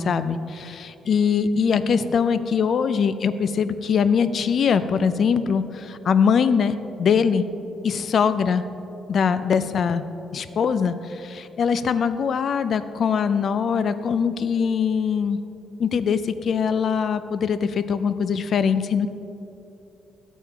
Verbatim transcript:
sabe. E e a questão é que hoje eu percebo que a minha tia, por exemplo, a mãe, né, dele e sogra da dessa esposa, ela está magoada com a nora, como que entendesse que ela poderia ter feito alguma coisa diferente, sendo